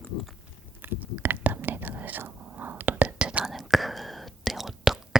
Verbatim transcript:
간담 내장에서 어, 도대체 나는 그때 어떻게